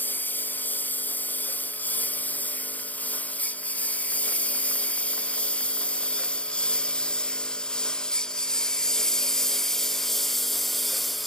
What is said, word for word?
(no speech)